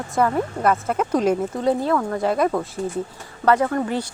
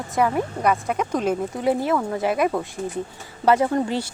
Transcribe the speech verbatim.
হচ্ছে আমি গাছটাকে তুলে নিই, তুলে নিয়ে অন্য জায়গায় বসিয়ে দিই। বা যখন বৃষ্টি